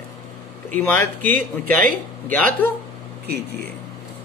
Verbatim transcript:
तो इमारत की ऊंचाई ज्ञात कीजिए।